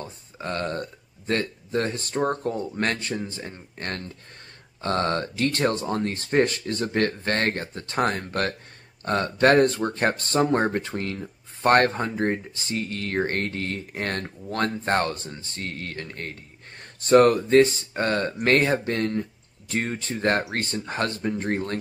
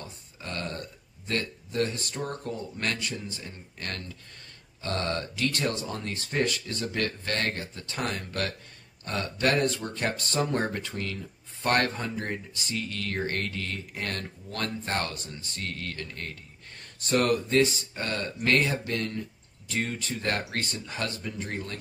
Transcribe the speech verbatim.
uh, that the historical mentions and, and uh, details on these fish is a bit vague at the time, but uh, bettas were kept somewhere between five hundred C E or A D and one thousand C E and A D. So this uh, may have been due to that recent husbandry link